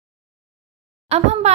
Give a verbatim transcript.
अब हम बात